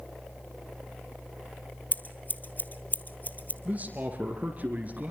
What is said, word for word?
This offer Hercules